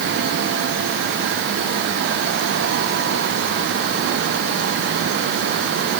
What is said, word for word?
(no speech)